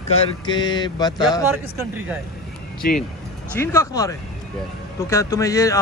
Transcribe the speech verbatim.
करके बता। अखबार किस कंट्री का है? चीन। चीन का अखबार है? तो क्या तुम्हें ये